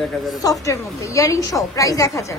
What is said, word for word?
সফটের মধ্যে ইয়ারিং সহ প্রাইস এক হাজার।